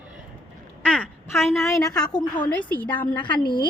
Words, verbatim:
อ่ะภายในนะคะคุมโทนด้วยสีดำนะคันนี้